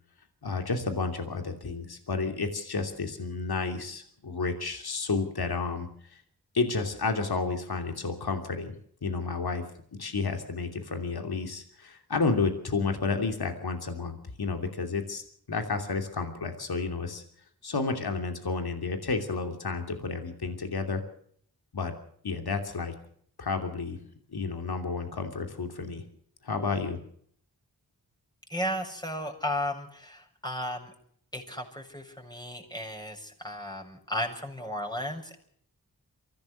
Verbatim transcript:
uh, just a bunch of other things. But it, it's just this nice, rich soup that um it just I just always find it so comforting. You know, my wife, she has to make it for me at least. I don't do it too much, but at least like once a month, you know, because it's like I said, it's complex. So, you know, it's so much elements going in there. It takes a little time to put everything together. But yeah, that's like probably, you know, number one comfort food for me. How about you? Yeah, so um, um, a comfort food for me is um, I'm from New Orleans,